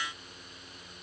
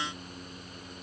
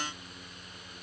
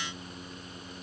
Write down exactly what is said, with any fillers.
(no speech)